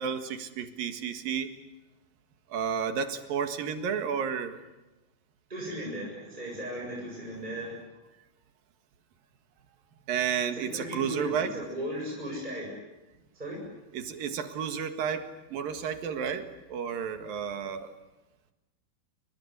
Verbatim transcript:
L six fifty c c. Uh, that's four cylinder or Two cylinder. So it's having the two cylinder. and So it's a pretty cruiser cool. It's a bike. old school style. Sorry. It's it's a cruiser type motorcycle, right? Or uh,